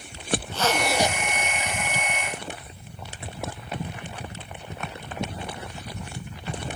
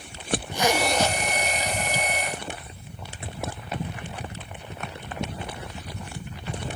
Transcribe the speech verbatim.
(no speech)